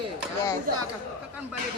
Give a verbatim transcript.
Yes. Kan balik